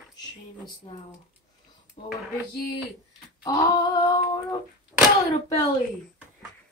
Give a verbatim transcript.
Sheamus now. Oh, Big E. Oh, no belly to belly.